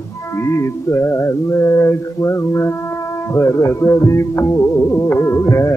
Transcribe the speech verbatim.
Sita Lakshmana ಭರತರಿ Pora